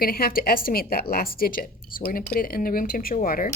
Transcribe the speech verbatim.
We're going to have to estimate that last digit. So we're going to put it in the room temperature water.